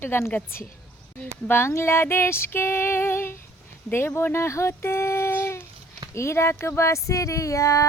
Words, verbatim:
একটা গান গাচ্ছি। বাংলাদেশকে দেব না হতে ইরাক বা সিরিয়া।